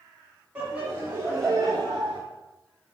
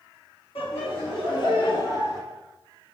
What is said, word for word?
(no speech)